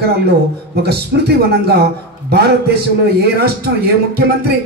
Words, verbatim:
ఒక స్మృతి వనంగా భారతదేశంలో ఏ రాష్ట్రం ఏ ముఖ్యమంత్రి